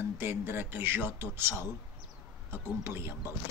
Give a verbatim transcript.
entendre que jo tot sol acomplia amb el